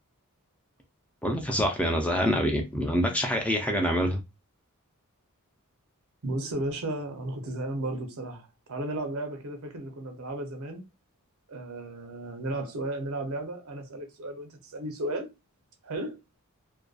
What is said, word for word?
بقول لك يا صاحبي انا زهقان قوي، ما عندكش حاجه، اي حاجه نعملها؟ بص يا باشا، انا كنت زهقان برضو بصراحه. تعالى نلعب لعبه كده، فاكر اللي كنا بنلعبها زمان؟ آه نلعب سؤال، نلعب لعبه، انا اسالك سؤال وانت تسالني سؤال. حلو.